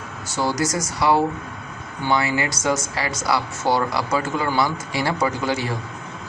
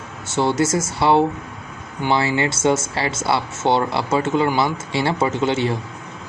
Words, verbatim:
So this is how my net sales adds up for a particular month in a particular year.